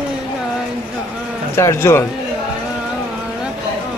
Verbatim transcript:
চারজন।